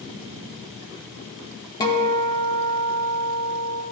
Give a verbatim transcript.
(no speech)